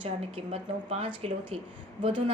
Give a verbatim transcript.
બજારની કિંમતનો પાંચ કિલોથી વધુના